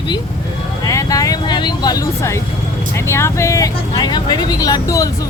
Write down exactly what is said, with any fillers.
And I am having balusai. And यहाँ पे I have very big laddu also